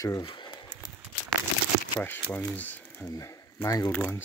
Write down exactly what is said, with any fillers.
of fresh ones and mangled ones.